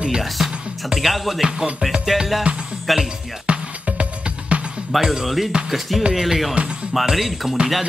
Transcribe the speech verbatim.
días. Santiago de Compostela, Galicia. Valladolid, Castilla y León. Madrid, Comunidad